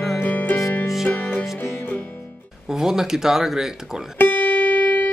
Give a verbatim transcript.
Uvodna kitara gre takole.